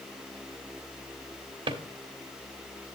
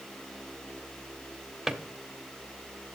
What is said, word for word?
(no speech)